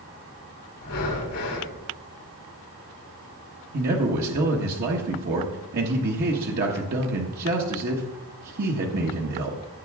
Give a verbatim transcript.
He never was ill in his life before, and he behaves to Doctor Duncan just as if he had made him ill.